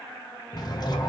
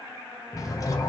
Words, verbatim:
(no speech)